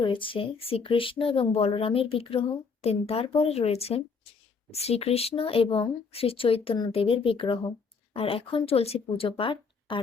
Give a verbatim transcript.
রয়েছে শ্রীকৃষ্ণ এবং বলরামের বিগ্রহ, দেন তারপরে রয়েছে শ্রীকৃষ্ণ এবং শ্রী চৈতন্যদেবের বিগ্রহ। আর এখন চলছে পুজো পাঠ।